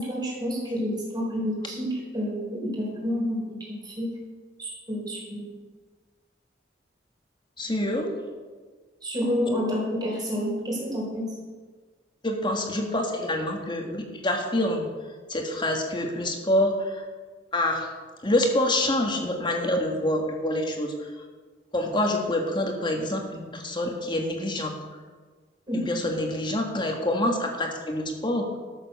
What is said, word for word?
Ça, je pense que les histoires anecdotiques, euh, ils peuvent vraiment avoir un effet sur, euh, sur, Sûr, sur nous en tant que personne. Qu'est-ce que tu en penses? je pense, je pense également que oui, j'affirme cette phrase que le sport a, le sport change notre manière de voir, de voir les choses. Comme quoi, je pourrais prendre par exemple une personne qui est négligente. Une personne négligente, quand elle commence à pratiquer le sport,